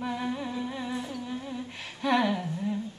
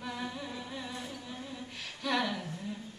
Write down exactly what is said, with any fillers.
มา